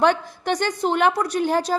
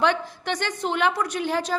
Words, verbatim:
तसेच सोलापूर जिल्ह्याच्या